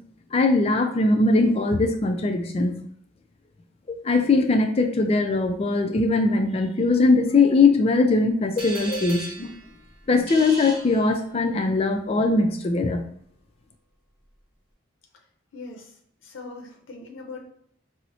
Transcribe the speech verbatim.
I laugh remembering all these contradictions. I feel connected to their uh, world even when confused, and they say eat well during festival feast. Festivals are chaos, fun, and love all mixed together. Yes. So thinking about